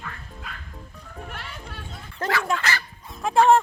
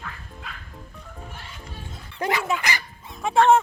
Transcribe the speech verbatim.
던진다. 갔다 와.